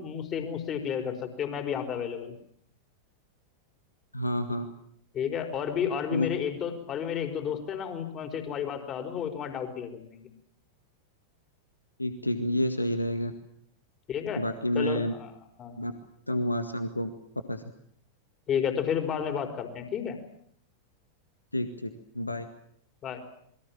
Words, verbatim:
मुझसे मुझसे भी क्लियर कर सकते हो, मैं भी यहाँ पे अवेलेबल। हाँ हाँ। ठीक है, और भी और भी मेरे एक दो और भी मेरे एक दो दोस्त हैं ना, उन उनसे तुम्हारी बात करा दूंगा, वो तुम्हारा डाउट क्लियर कर देंगे। ठीक ठीक, ये सही रहेगा। ठीक है, बाकी चलो। मैं हाँ, मैं कहूँगा सबको वापस। ठीक है, तो फिर बाद में बात करते हैं, ठीक है। ठीक ठीक, बाय। बाय।